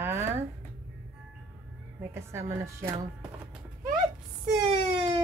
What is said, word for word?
May kasama na siyang headset.